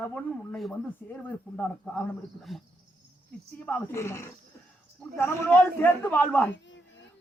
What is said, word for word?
அவன் உன்னை வந்து சேர்வதற்கு உண்டான காரணம் இருக்குதம்மா. நிச்சயமாக சேர்வான். உன் கணவனோடு சேர்ந்து வாழ்வாய்.